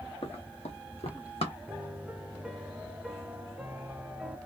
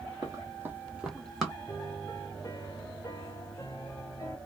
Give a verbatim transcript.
(no speech)